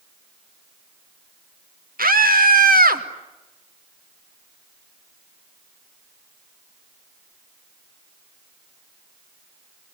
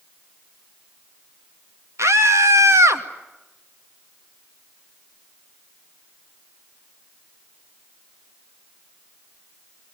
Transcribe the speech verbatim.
(no speech)